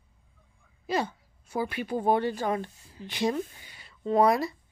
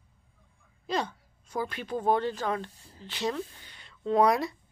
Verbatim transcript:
Yeah, four people voted on him. One